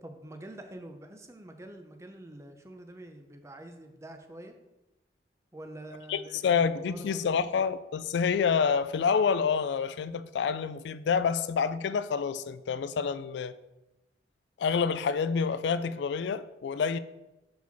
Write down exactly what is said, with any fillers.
طب المجال ده حلو، بحس ان المجال مجال الشغل ده بي- بيبقى عايز ابداع شويه، ولا لسه جديد فيه شغل روتيني؟ الصراحة، بس هي في الأول اه عشان انت بتتعلم وفي إبداع، بس بعد كده خلاص انت مثلا أغلب الحاجات بيبقى فيها تكرارية وقليل